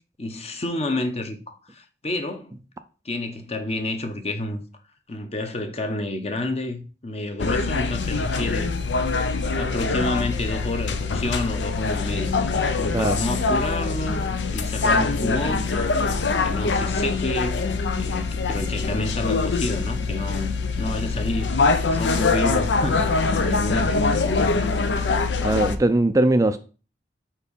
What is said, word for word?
y sumamente rico. Pero tiene que estar bien hecho porque es un, un pedazo de carne grande, medio grueso, entonces requiere aproximadamente dos horas de cocción o dos horas y media. Vamos a apurarlo y sacar el jugo, que no se seque, pero que también salga cocido, ¿no? Que no, no vaya a salir. A ver, en términos